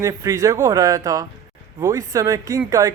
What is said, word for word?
ने फ्रीजर को हराया था वो इस समय किंग काय